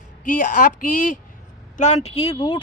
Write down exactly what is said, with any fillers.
कि आपकी प्लांट की रूट